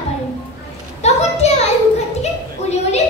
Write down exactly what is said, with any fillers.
তখন টিয়া ভাই ওখান থেকে উড়ে উড়ে